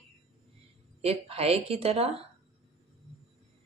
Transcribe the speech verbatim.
एक भाई की तरह